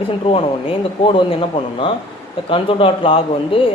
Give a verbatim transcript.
true ஆன உடனே இந்த கோடு வந்து என்ன பண்ணணும்னா இந்த கன்சோல் டாட் லாக் வந்து